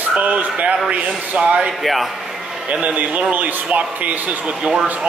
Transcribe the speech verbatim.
Exposed battery inside. Yeah. And then they literally swap cases with yours